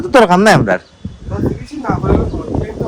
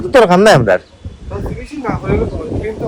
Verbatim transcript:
তোর খাম না আমরা